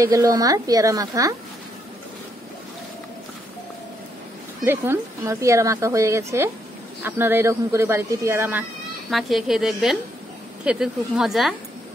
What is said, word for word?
হয়ে গেল আমার পেয়ারা মাখা। দেখুন আমার পেয়ারা মাখা হয়ে গেছে। আপনারা এরকম করে বাড়িতে পেয়ারা মাখিয়ে খেয়ে দেখবেন, খেতে খুব মজা।